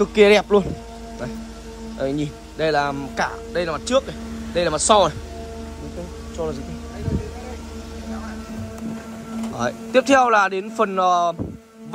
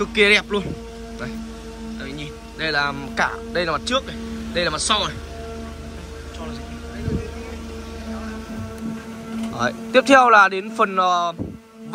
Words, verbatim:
cực kỳ đẹp luôn. Đây, đây nhìn, đây là cả, đây là mặt trước này, đây là mặt sau này. Cho là gì? Đấy. Tiếp theo là đến phần uh,